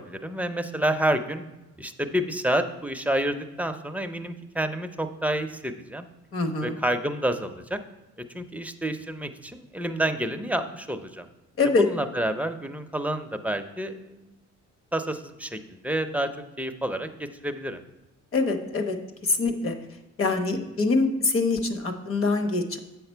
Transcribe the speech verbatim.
yapabilirim ve mesela her gün, işte, bir bir saat bu işe ayırdıktan sonra eminim ki kendimi çok daha iyi hissedeceğim Hı ve hı. kaygım da azalacak. E, çünkü iş değiştirmek için elimden geleni yapmış olacağım. Ve Evet. bununla beraber günün kalanını da belki tasasız bir şekilde daha çok keyif alarak geçirebilirim. Evet, evet, kesinlikle. Yani, benim senin için aklımdan geç